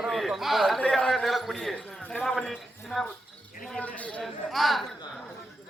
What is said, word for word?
நிலக்கூடிய